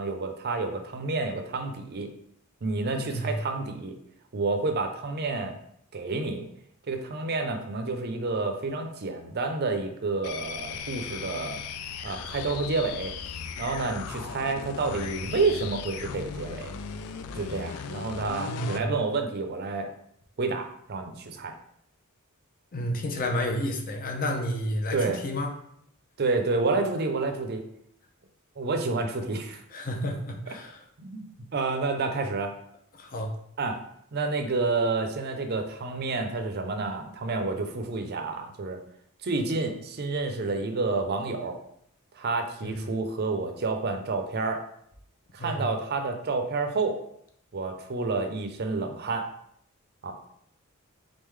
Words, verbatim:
有个它有个汤面，有个汤底，你呢去猜汤底，我会把汤面给你。这个汤面呢，可能就是一个非常简单的一个故事的啊开头和结尾，然后呢，你去猜它到底为什么会是这个结尾，就这样。然后呢，你来问我问题，我来回答，让你去猜。嗯，听起来蛮有意思的。啊，那你来出题吗？对对，我来出题，我来出题。我喜欢出题。呃，那那开始。好。啊。那那个现在这个汤面它是什么呢？汤面我就复述一下啊，就是最近新认识了一个网友，他提出和我交换照片儿，看到他的照片后，我出了一身冷汗。啊，